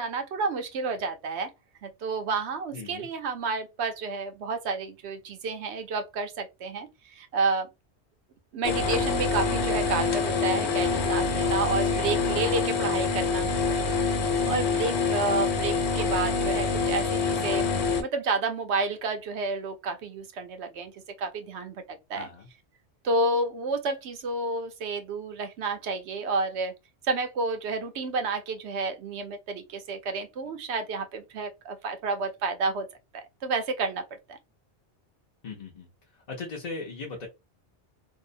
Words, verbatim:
आना थोड़ा मुश्किल हो जाता है। तो वहाँ हुँ, उसके हुँ। लिए हमारे पास जो है बहुत सारी जो चीज़ें हैं जो आप कर सकते हैं। अ, मेडिटेशन भी काफ़ी जो है कारगर होता है, गहरी साँस लेना और ब्रेक ले लेके पढ़ाई करना। और ब्रेक अ, ब्रेक के बाद जो है कुछ ऐसी चीज़ें मतलब ज़्यादा मोबाइल का जो है लोग काफ़ी यूज़ करने लगे हैं, जिससे काफ़ी ध्यान भटकता हाँ, है। हाँ। तो वो सब चीज़ों से दूर रहना चाहिए और समय को जो है रूटीन बना के जो है नियमित तरीके से करें तो शायद यहाँ पे जो है अ, फ़ा थोड़ा बहुत फ़ायदा हो सकता है। तो वैसे करना पड़ता है। हुँ, हुँ, हुँ। अच्छा जैसे ये बताइए